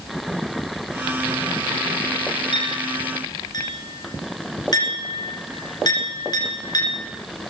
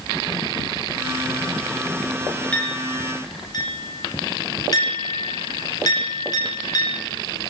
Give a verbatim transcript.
(no speech)